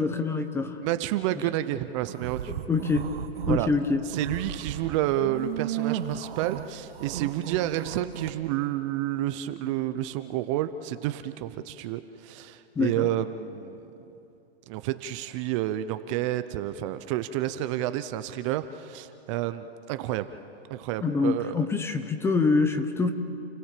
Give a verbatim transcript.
Très bien l'acteur. Matthew McConaughey, voilà, ça m'est retenu. Ok. Voilà. Okay, okay. C'est lui qui joue le, le personnage principal et c'est Woody Harrelson qui joue le, le, le, le second rôle. C'est deux flics en fait, si tu veux. Et, euh, et en fait, tu suis euh, une enquête. Enfin, euh, je, te, je te laisserai regarder. C'est un thriller euh, incroyable, incroyable. Ah, euh, en plus, je suis plutôt, euh, je suis plutôt